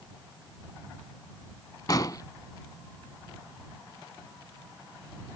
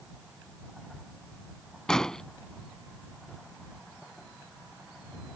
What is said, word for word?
(no speech)